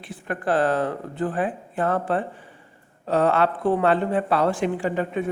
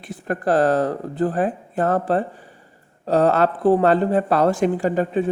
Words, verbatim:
किस प्रकार जो है यहाँ पर आपको मालूम है पावर सेमीकंडक्टर